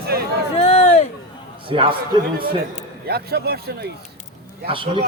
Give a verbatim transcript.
সে আজকে বলছেন একশো পার্সেন্ট আসলে